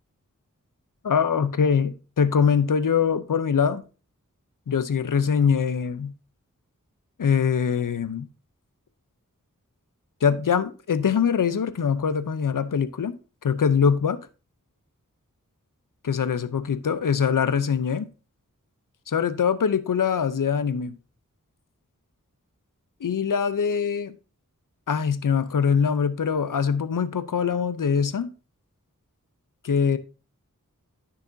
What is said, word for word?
Ah, ok, te comento yo por mi lado. Yo sí reseñé, eh, ya, ya, eh, déjame revisar porque no me acuerdo cómo se llama la película. Creo que es Look Back, que salió hace poquito. Esa la reseñé. Sobre todo películas de anime. Y la de... Ay, es que no me acuerdo el nombre, pero hace po- muy poco hablamos de esa, que